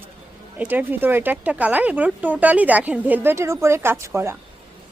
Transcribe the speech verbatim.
এটার ভিতরে এটা একটা কালার। এগুলো টোটালি দেখেন ভেলভেটের উপরে কাজ করা,